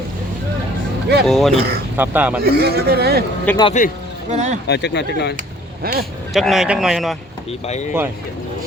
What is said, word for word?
โอ้นี่ทับตามันจักหน่อยพี่เออจักหน่อยจักหน่อยจักหน่อยจักหน่อยกันวะตีใบ